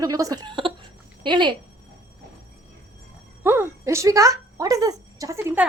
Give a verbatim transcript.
Glucose ಹೇಳಿ. ಹ್ಞೂ ಯಶ್ವಿಕಾ what is this? ಜಾಸ್ತಿ ತಿಂತಾರ?